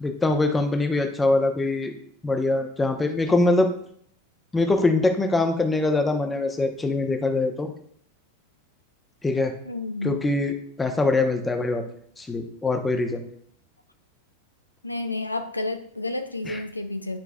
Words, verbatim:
देखता हूँ कोई कंपनी, कोई अच्छा वाला, कोई बढ़िया, जहाँ पे मेरे को मतलब मेरे को फिनटेक में काम करने का ज़्यादा मन है वैसे, एक्चुअली में देखा जाए तो। ठीक है। हम्म। क्योंकि पैसा बढ़िया मिलता है भाई वहाँ पे, इसलिए और कोई रीज़न। नहीं नहीं, आप गलत गलत रीजन के पीछे